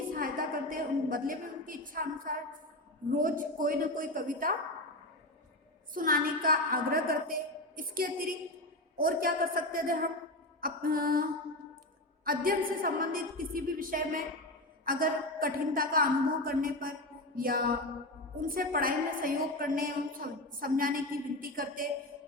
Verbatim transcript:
सहायता करते हैं, उन बदले में उनकी इच्छा अनुसार रोज कोई न कोई कविता सुनाने का आग्रह करते। इसके अतिरिक्त और क्या कर सकते थे हम, अध्ययन से संबंधित किसी भी विषय में अगर कठिनता का अनुभव करने पर या उनसे पढ़ाई में सहयोग करने एवं समझाने की विनती करते